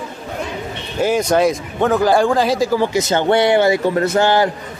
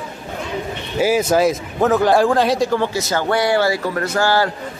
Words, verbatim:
Esa es. Bueno, alguna gente como que se ahueva de conversar,